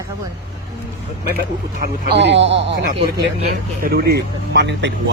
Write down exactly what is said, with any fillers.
ครับคุณไม่ไม่อุดทานอุดทานดูดิขนาดตัวเล็กๆนะแต่ดูดิมันยังติดหัว